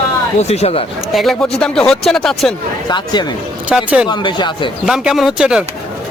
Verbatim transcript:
পঁচিশ হাজার। এক লাখ পঁচিশ দাম কি হচ্ছে না চাচ্ছেন? চাচ্ছি আমি। চাচ্ছেন? দাম বেশি আছে। দাম কেমন হচ্ছে এটার?